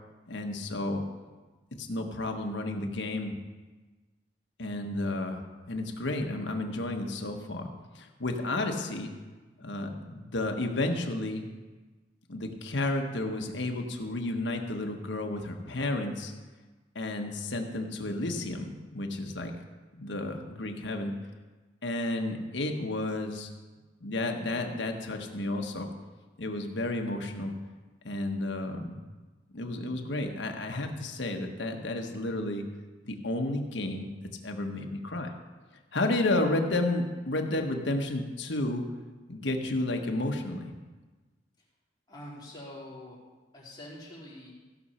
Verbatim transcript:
and so it's no problem running the game, and uh, and it's great. I'm, I'm enjoying it so far. With Odyssey, uh, the eventually the character was able to reunite the little girl with her parents and sent them to Elysium, which is like the Greek heaven, and it was that that that touched me also. It was very emotional, and uh, it was it was great. I, I have to say that, that that is literally the only game that's ever made me cry. How did uh, Red Dead Red Dead Redemption two get you like emotionally? Um, so essentially,